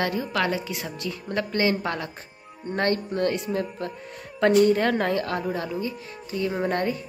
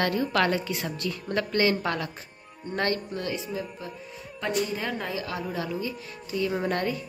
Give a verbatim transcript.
बना रही हूँ पालक की सब्जी, मतलब प्लेन पालक, ना ही इसमें पनीर है ना ही आलू डालूंगी। तो ये मैं बना रही